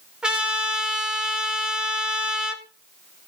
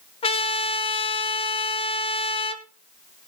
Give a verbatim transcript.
(no speech)